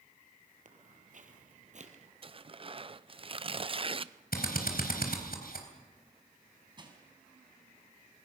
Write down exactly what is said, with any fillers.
(no speech)